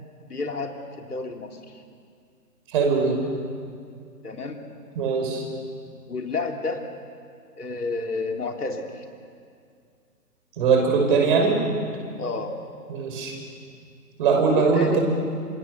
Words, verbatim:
بيلعب في الدوري المصري. حلو جدا. تمام. ماشي. واللاعب ده آه معتزل. ده الكلو التاني يعني؟ اه ماشي. لا قول بقى قول التاني.